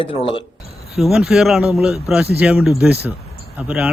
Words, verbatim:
Human fear ആണ് നമ്മൾ ഇപ്രാവശ്യം ചെയ്യാൻ വേണ്ടി ഉദ്ദേശിച്ചത്. അപ്പോൾ